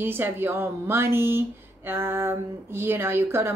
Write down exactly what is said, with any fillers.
You need to have your own money. Um, you know, you cut them